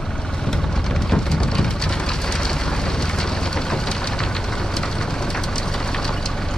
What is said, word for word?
(no speech)